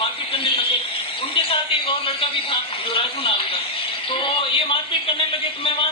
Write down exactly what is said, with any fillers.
मारपीट करने लगे। उनके साथ एक और लड़का भी था जो राजू नाम का, तो ये मारपीट करने लगे तो मैं वहाँ